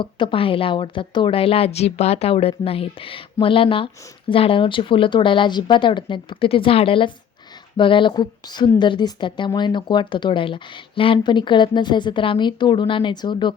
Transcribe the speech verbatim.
फक्त पाहायला आवडतात, तोडायला अजिबात आवडत नाहीत. मला ना झाडांवरची फुलं तोडायला अजिबात आवडत नाहीत. फक्त ते झाडालाच बघायला खूप सुंदर दिसतात, त्यामुळे नको वाटतं तोडायला. लहानपणी कळत नसायचं तर आम्ही तोडून आणायचो. डोक